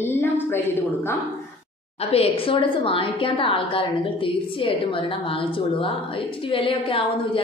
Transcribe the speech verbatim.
എല്ലാം സ്പ്രേ ചെയ്ത് കൊടുക്കാം. അപ്പോൾ എക്സോഡസ് വാങ്ങിക്കാത്ത ആൾക്കാരുണ്ടെങ്കിൽ തീർച്ചയായിട്ടും ഒരെണ്ണം വാങ്ങിച്ചു കൊള്ളുക. ഇച്ചിരി വിലയൊക്കെ ആവുമെന്ന് വിചാരിച്ചു